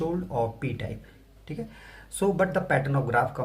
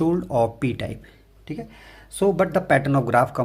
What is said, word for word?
sold of p type, ठीक है. So but the pattern of graph